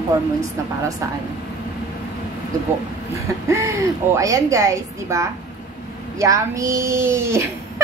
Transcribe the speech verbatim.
hormones na para sa ano, dugo. Oh, ayan guys, di ba? Yummy!